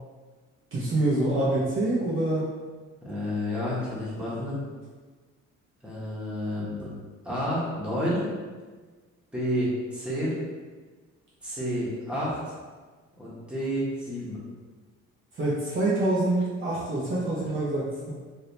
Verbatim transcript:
Gibst du mir so A, B, C oder? Äh, ja, kann ich machen. Ähm, A neun, B zehn, C acht und D sieben. Seit zweitausendachtzehn oder zweitausendneun sagst du?